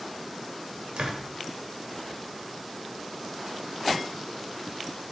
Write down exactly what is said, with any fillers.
(no speech)